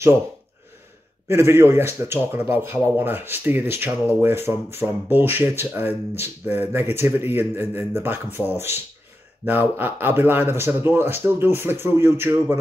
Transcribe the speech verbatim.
So, made a video yesterday talking about how I want to steer this channel away from, from bullshit and the negativity and, and, and the back and forths. Now, I, I'll be lying if I said I don't. I still do flick through YouTube and